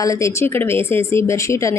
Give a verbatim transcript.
అలా తెచ్చి ఇక్కడ వేసేసి బెడ్షీట్ అనేది